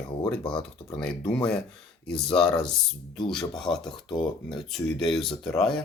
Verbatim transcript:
говорить, багато хто про неї думає. І зараз дуже багато хто цю ідею затирає.